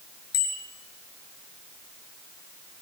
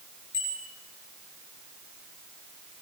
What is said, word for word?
(no speech)